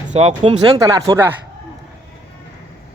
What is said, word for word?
สอกคุ้มเสืองตลาดสดอ่ะ